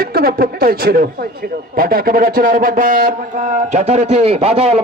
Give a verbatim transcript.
প্রত্যয় ছিল। পাটা একেবারে রচনার বারবার যথারীতি বাদল